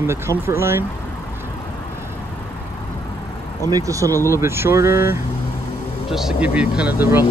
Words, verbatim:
The comfort line. I'll make this one a little bit shorter just to give you kind of the rough